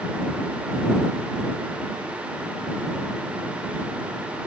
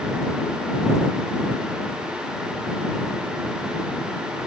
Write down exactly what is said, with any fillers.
(no speech)